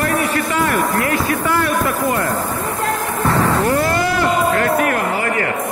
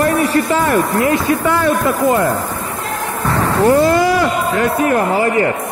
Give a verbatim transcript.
Не считают, не считают такое. О, красиво, молодец.